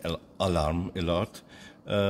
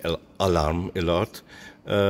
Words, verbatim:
alarm alert. Uh,